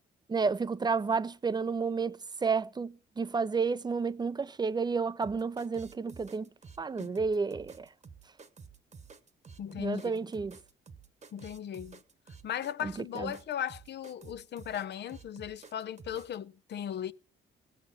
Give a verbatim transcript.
né? Eu fico travada esperando o momento certo de fazer, esse momento nunca chega e eu acabo não fazendo aquilo que eu tenho que fazer. Entendi. Exatamente isso. Entendi. Mas a parte Complicado. boa é que eu acho que o, os temperamentos, eles podem, pelo que eu tenho lido,